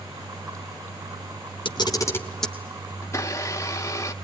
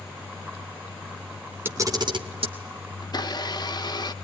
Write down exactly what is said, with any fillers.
(no speech)